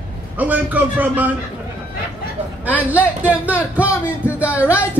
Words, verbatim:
And where him come from, man? And let them not come into thy right